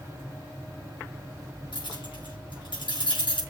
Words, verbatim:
(no speech)